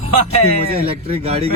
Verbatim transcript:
मुझे इलेक्ट्रिक गाड़ी